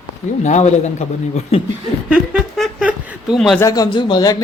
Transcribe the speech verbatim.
ના બોલે તને ખબર નહીં પડી તું મજાક સમજુ મજાક